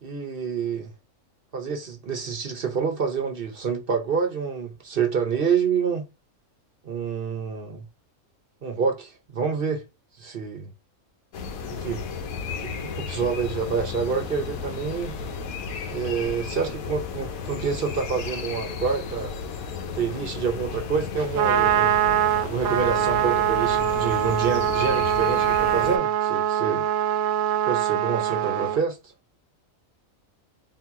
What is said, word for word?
e fazer esses, nesse estilo que você falou, fazer um de samba e pagode, um sertanejo e um, um, um rock. Vamos ver se o que, o pessoal vai, já vai achar. Agora eu quero ver também. É, você acha que por- por- porque você está fazendo uma quarta playlist de alguma outra coisa, tem alguma, alguma recomendação para outra playlist de um gênero, gênero diferente que está fazendo? Se, se fosse ser bom assim para a festa?